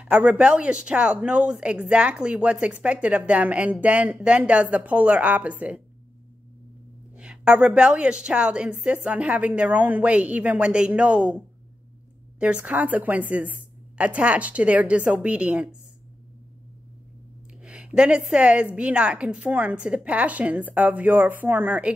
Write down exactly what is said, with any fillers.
A rebellious child knows exactly what's expected of them and then, then does the polar opposite. A rebellious child insists on having their own way even when they know there's consequences attached to their disobedience. Then it says, be not conformed to the passions of your former ignorance.